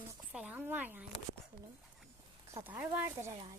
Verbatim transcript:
falan var yani, okulun kadar vardır herhalde.